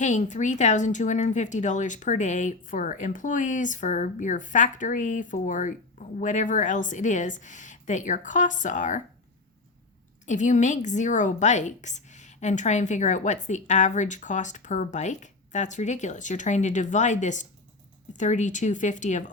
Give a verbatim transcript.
paying three thousand two hundred fifty dollars per day for employees, for your factory, for whatever else it is that your costs are, if you make zero bikes and try and figure out what's the average cost per bike, that's ridiculous. You're trying to divide this thirty-two fifty of